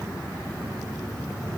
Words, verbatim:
(no speech)